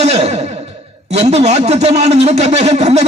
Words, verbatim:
എന്ത് വാക്തത്വമാണ് നിനക്ക് അദ്ദേഹം തന്നത്?